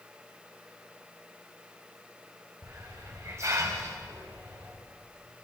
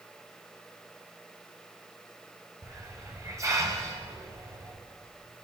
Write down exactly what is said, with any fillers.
(no speech)